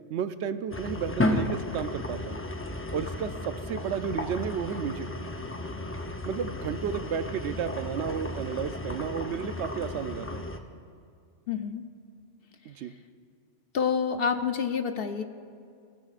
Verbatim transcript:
मैं उस टाइम पे उतना ही बेहतर तरीके से काम कर पाता हूँ। और इसका सबसे बड़ा जो रीज़न है वो है म्यूजिक। मतलब घंटों तक बैठ के डेटा बनाना हो, एनालाइज करना हो, मेरे लिए काफ़ी आसान हो जाता हुँ, हुँ। है। जी। तो आप मुझे ये बताइए